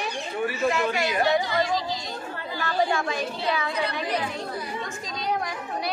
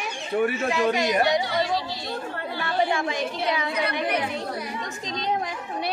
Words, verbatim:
चोरी तो चोरी है और वो ना बता पाए कि क्या करना है कैसे, तो उसके लिए हमारे हमने